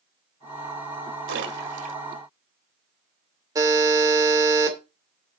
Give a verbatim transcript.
(no speech)